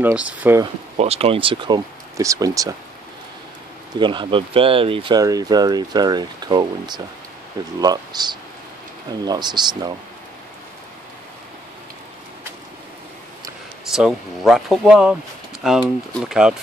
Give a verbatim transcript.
For what's going to come this winter. We're going to have a very, very, very, very cold winter with lots and lots of snow. So wrap up warm and look out